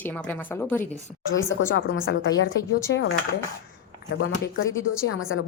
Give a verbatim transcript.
એમાં આપણે મસાલો ભરી દઈશું. જોઈ શકો છો આપણો મસાલો તૈયાર થઈ ગયો છે. હવે આપણે ડબ્બામાં પેક કરી દીધો છે. આ મસાલો